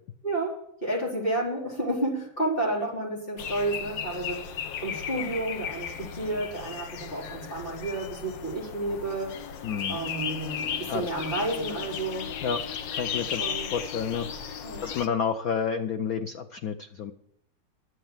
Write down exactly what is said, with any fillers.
Ja, je älter sie werden, kommt da dann doch mal 'n bisschen Storys, ne? Teilweise im Studium, der eine studiert, der eine hat mich aber auch schon zweimal hier besucht, wo ich lebe. Mhm. Ähm, bisschen mehr am Reisen, also. Ja, kann ich mir ganz gut vorstellen, ja. Dass man dann auch, äh, in dem Lebensabschnitt so